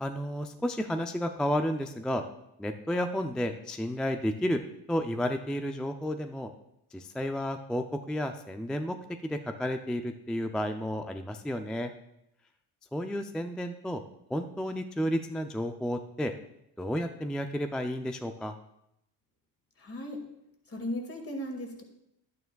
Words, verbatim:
あの、少し話が変わるんですが、ネットや本で信頼できると言われている情報でも、実際は広告や宣伝目的で書かれているっていう場合もありますよね。そういう宣伝と本当に中立な情報ってどうやって見分ければいいんでしょうか？はい。それについてなんです